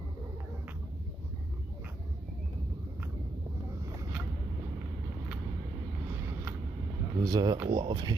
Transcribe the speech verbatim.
There's a lot of